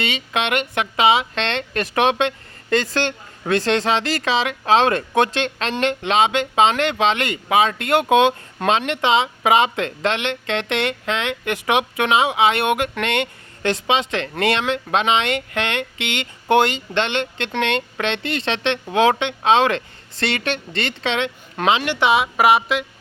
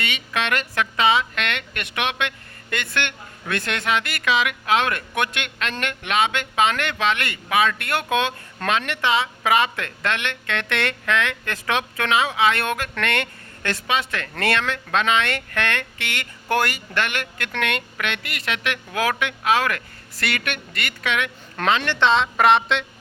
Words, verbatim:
भी कर सकता है। स्टॉप इस विशेषाधिकार और कुछ अन्य लाभ पाने वाली पार्टियों को मान्यता प्राप्त दल कहते हैं। स्टॉप चुनाव आयोग ने स्पष्ट नियम बनाए हैं कि कोई दल कितने प्रतिशत वोट और सीट जीतकर मान्यता प्राप्त